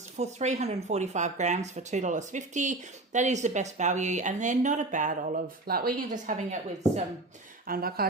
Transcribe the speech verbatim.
for three hundred forty-five grams for two dollars fifty. That is the best value, and they're not a bad olive. Like, we're just having it with some um, like I